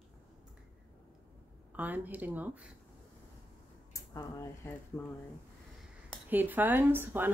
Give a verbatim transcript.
I'm heading off. I have my headphones, one